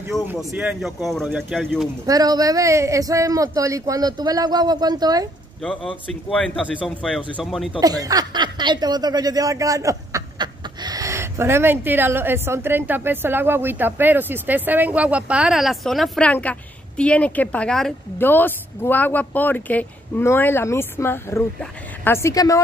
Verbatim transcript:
Jumbo, cien yo cobro de aquí al Jumbo. Pero bebé, eso es el motor. ¿Y cuando tú ves la guagua, cuánto es? Yo, oh, cincuenta si son feos, si son bonitos, treinta. Este motoconcho es bacano. Pero es mentira, son treinta pesos la guaguita. Pero si usted se ve en guagua para la zona franca, tiene que pagar dos guaguas porque no es la misma ruta. Así que mejor